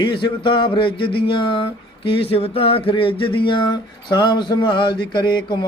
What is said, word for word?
ਕੀ ਸਿਵਤਾਂ fridge ਦੀਆਂ, ਕੀ ਸਿਵਤਾਂ ਖਰਿੱਜ ਦੀਆਂ, ਸਾਂਭ ਸੰਭਾਲ ਦੀ ਕਰੇ ਕਮਾਲ।